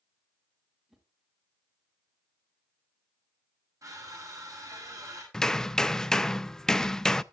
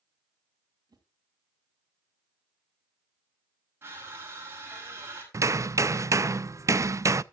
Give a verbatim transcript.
(no speech)